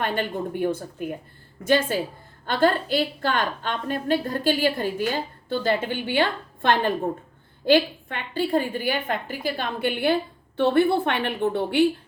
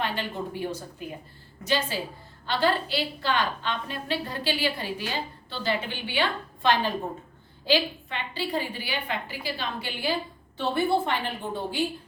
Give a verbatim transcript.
Final good भी हो सकती है। जैसे अगर एक कार आपने अपने घर के लिए खरीदी है तो that will be a final good. एक फैक्ट्री खरीद रही है फैक्ट्री के काम के लिए तो भी वो फाइनल गुड होगी।